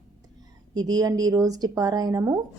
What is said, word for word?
ఇది అండి ఈరోజు పారాయణము.